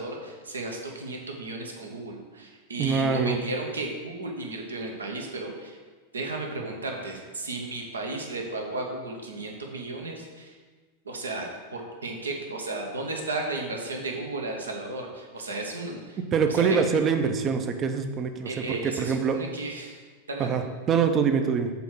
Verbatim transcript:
se gastó quinientos millones con Google. Y Ah, me no. vendieron que Google invirtió en el país, pero déjame preguntarte, si mi país le pagó a Google quinientos millones, o sea, ¿por- ¿en qué, o sea, dónde está la inversión de Google a El Salvador? O sea, es un, Pero o ¿cuál sea, iba a ser la inversión? O sea, ¿qué se supone que iba a ser? eh, Porque, por se supone ejemplo, que, dale, dale. ajá. No, no, tú dime, tú dime.